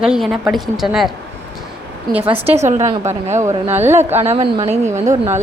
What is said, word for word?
எனப்படுகின்றனர். இங்கே ஃபஸ்ட்டே சொல்கிறாங்க பாருங்கள், ஒரு நல்ல கணவன் மனைவி வந்து ஒரு நல்ல